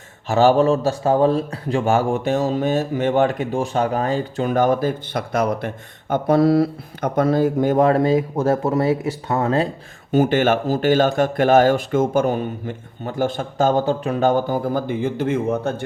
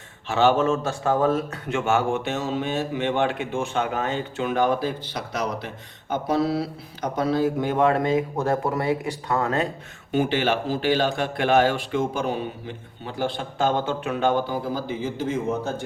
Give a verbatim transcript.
हरावल और दस्तावल जो भाग होते हैं उनमें मेवाड़ के दो शाखाएं, एक चुंडावत एक शक्तावत है। अपन अपन एक मेवाड़ में उदयपुर में एक स्थान है ऊंटेला, ऊंटेला का किला है, उसके ऊपर उन मतलब शक्तावत और चुंडावतों के मध्य युद्ध भी हुआ था।